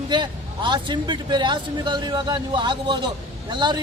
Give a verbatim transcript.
ಆ ಸಿಮ್ ಬಿಟ್ಟು ಬೇರೆ ಯಾವ ಸಿಮ್ ಇದಾದ್ರೂ ಇವಾಗ ನೀವು ಆಗಬಹುದು ಎಲ್ಲರೂ